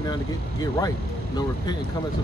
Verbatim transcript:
now to get get right, you know, repent and come into